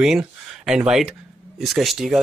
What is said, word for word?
green and white इसका sticker